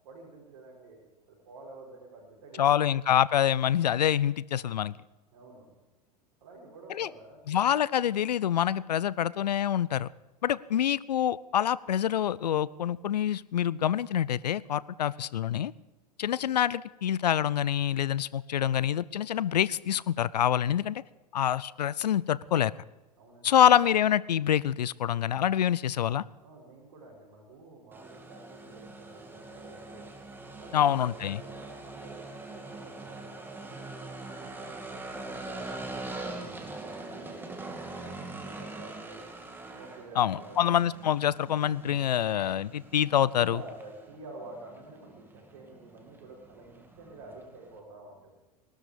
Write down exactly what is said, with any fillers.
చాలు ఇంకా ఆపే మనిషి అదే హింట్ ఇచ్చేస్తది మనకి. కానీ వాళ్ళకది తెలీదు. మనకి ప్రెషర్ పెడుతూనే ఉంటారు. బట్ మీకు అలా ప్రెషరు ఆహ్, కొన్ని కొన్ని మీరు గమనించినట్టయితే కార్పొరేట్ ఆఫీసుల్లోని చిన్న చిన్న ఆటిలకి టీలు తాగడం గాని, లేదంటే స్మోక్ చేయడం గాని, ఏదో చిన్న చిన్న బ్రేక్స్ తీసుకుంటారు కావాలని. ఎందుకంటే ఆ స్ట్రెస్‌ని తట్టుకోలేక. సో, అలా మీరేమైనా టీ బ్రేకులు తీసుకోవడం గాని అలాంటివి ఏమైనా చేసేవాళ్ళా? అవునుంటాయి. అవును. కొంతమంది స్మోక్ చేస్తారు. కొంతమంది డ్రి ఆహ్, ఏంటి టీ తాగుతారు.